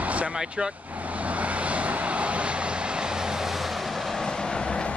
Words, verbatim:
Semi truck.